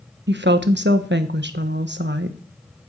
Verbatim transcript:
He felt himself vanquished on all sides.